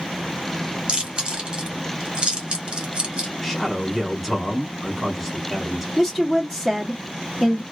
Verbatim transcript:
Shadow, yelled Tom, unconsciously patting his... Mister Woods said, in